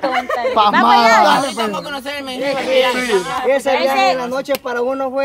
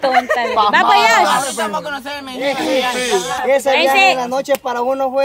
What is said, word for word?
Vamos allá. Ahorita vamos a conocer el menú. Esa es la noche para uno, güey.